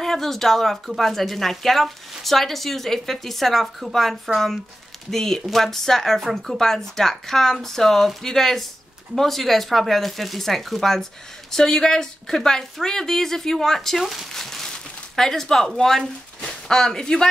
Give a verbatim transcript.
I have those dollar off coupons. I did not get them, so I just used a fifty cent off coupon from the website, or from coupons dot com. So you guys, most of you guys probably have the fifty cent coupons. So you guys could buy three of these if you want to. I just bought one. Um, if you buy